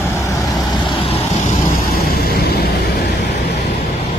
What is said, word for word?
(no speech)